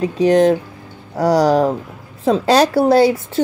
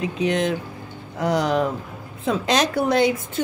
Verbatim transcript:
to give um, some accolades to